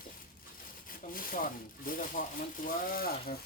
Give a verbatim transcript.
ต้องมีช้อนโดยเฉพาะมันตัวครับ